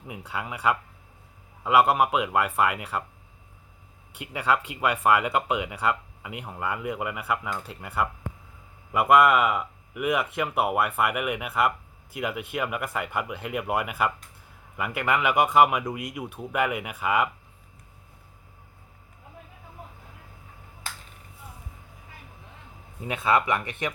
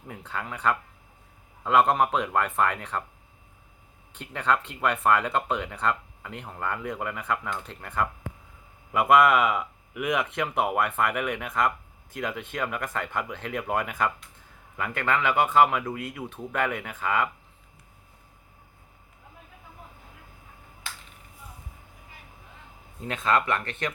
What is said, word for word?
หนึ่งครั้งนะครับแล้วเราก็มาเปิด Wi-Fi เนี่ยครับคลิกนะครับคลิก Wi-Fi แล้วก็เปิดนะครับอันนี้ของร้านเลือกไว้แล้วนะครับ Nanotech นะครับเราก็เลือกเชื่อมต่อ Wi-Fi ได้เลยนะครับที่เราจะเชื่อมแล้วก็ใส่พาสเวิร์ดให้เรียบร้อยนะครับหลังจากนั้นเราก็เข้ามาดู YouTube ได้เลยนะครับนี่นะครับหลังจากเชื่อม